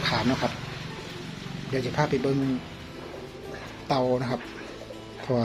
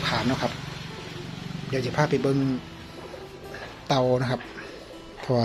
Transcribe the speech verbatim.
ผ่านนะครับเดี๋ยวจะพาไปเบิ้งเตานะครับ